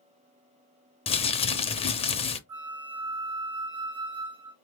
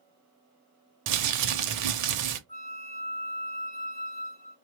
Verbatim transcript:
(no speech)